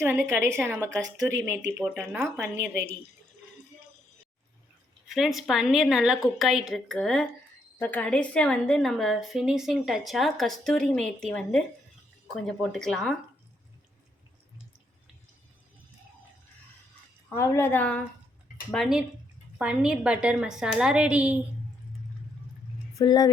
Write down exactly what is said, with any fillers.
Next வந்து கடைசியாக நம்ம கஸ்தூரி மேத்தி போட்டோம்னா பன்னீர் ரெடி. ஃப்ரெண்ட்ஸ், பன்னீர் நல்லா குக் ஆகிட்டுருக்கு. இப்போ கடைசியாக வந்து நம்ம ஃபினிஷிங் டச்சாக கஸ்தூரி மேத்தி வந்து கொஞ்சம் போட்டுக்கலாம். அவ்வளோதான், பன்னீர் பன்னீர் பட்டர் மசாலா ரெடி. ஃபுல்லாக